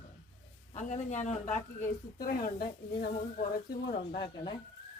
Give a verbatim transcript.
അങ്ങനെ ഞാൻ ഉണ്ടാക്കി ഗൈസ് ഇത്രയുണ്ട്. ഇനി നമുക്ക് കുറച്ചും കൂടെ ഉണ്ടാക്കണേ.